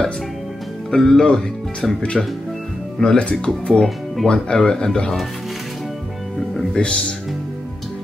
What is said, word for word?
At a low temperature, and I let it cook for one hour and a half. And this